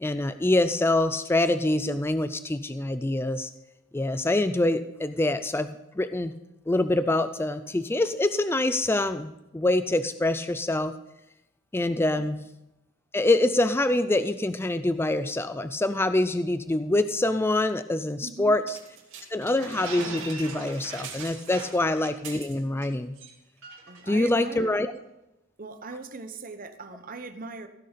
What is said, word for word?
and uh, E S L strategies and language teaching ideas. Yes, I enjoy that. So I've written a little bit about uh, teaching. It's, it's a nice um, way to express yourself. And um, it- it's a hobby that you can kind of do by yourself. And some hobbies you need to do with someone, as in sports, and other hobbies you can do by yourself. And that's, that's why I like reading and writing. Uh, Do I you like to admire. write? Well, I was going to say that um, I admire